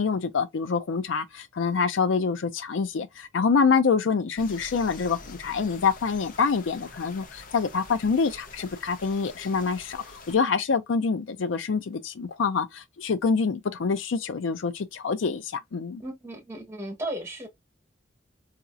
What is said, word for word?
用这个，比如说红茶，可能它稍微就是说强一些，然后慢慢就是说你身体适应了这个红茶，哎，你再换一点淡一点的，可能说再给它换成绿茶，是不是咖啡因也是慢慢少？我觉得还是要根据你的这个身体的情况哈，去根据你不同的需求，就是说去调节一下。嗯嗯嗯嗯嗯，倒也是。